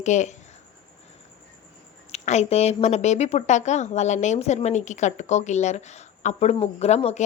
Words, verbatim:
Okay. అయితే మన baby పుట్టాక వాళ్ళ నేమ్ సెరమనీకి కట్టుకో కిల్లర్. అప్పుడు ముగ్గురం ఒకే